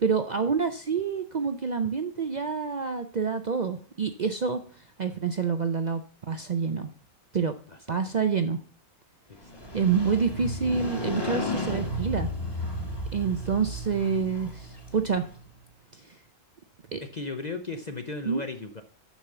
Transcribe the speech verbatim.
Pero aún así, como que el ambiente ya te da todo. Y eso, a diferencia del local de al lado, pasa lleno. Sí, Pero pasa lleno. pasa lleno. Es Exacto. muy difícil, eh, muchas veces se ve fila. Entonces, pucha, Es eh, que yo creo que se metió en el ¿mm? lugar equivocado.